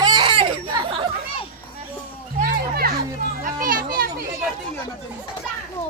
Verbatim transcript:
Hey! Hey! Api, api, api.